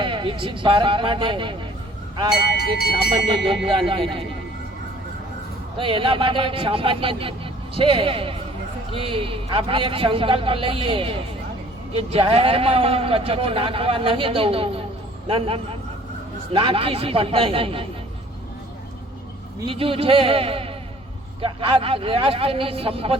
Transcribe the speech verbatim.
વિકસિત ભારત માટે આ એક સામાન્ય યોગદાન છે. તો એના માટે એક સામાન્ય છે કે આપણે એક સંકલ્પ લઈએ કે જાહેરમાં હું કચરો નાખવા નહીં દઉં, નાખીશ પણ નહીં. બીજું છે કે આ રાષ્ટ્રની સંપત્તિ